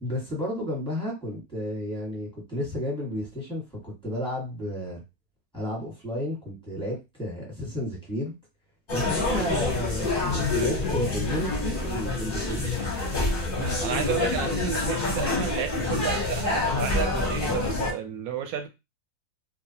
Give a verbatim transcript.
بس برضو جنبها كنت يعني كنت لسه جايب البلاي ستيشن، فكنت بلعب آه، العاب اوفلاين. كنت لعبت اساسنز كريد، وساعتها كنت لعبت يونيتي والبلاي ستيشن. انا عايز اقول لك انا اساسا لعبت كل اجزاء ما عدا الجزئين اللي هو شادو